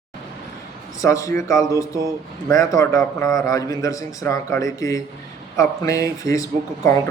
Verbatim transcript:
ਸਤਿ ਸ਼੍ਰੀ ਅਕਾਲ ਦੋਸਤੋ, ਮੈਂ ਤੁਹਾਡਾ ਆਪਣਾ ਰਾਜਵਿੰਦਰ ਸਿੰਘ ਸਰਾਂਕ ਵਾਲੇ ਕੇ ਆਪਣੇ ਫੇਸਬੁੱਕ ਅਕਾਊਂਟ